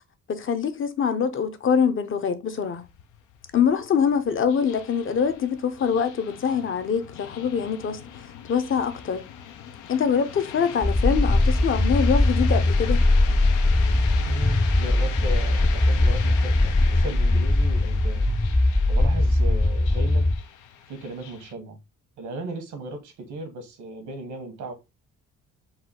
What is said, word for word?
بتخلّيك تسمع النطق وتقارن بين لغات بسرعة. الملاحظة مهمة في الأول، لكن الأدوات دي بتوفّر وقت وبتسهّل عليك لو حابب يعني توس توسّع أكتر. أنت جرّبت تتفرّج على فيلم أو تسمع أغنية بلغة جديدة قبل كده؟ إمم، جرّبت أتعلم لغات مختلفة خصوصًا الإنجليزي والأسباني، وبالاحظ دايمًا في كلمات متشابهة. الأغاني لسه ما جرّبتش كتير، بس باين إنها ممتعة.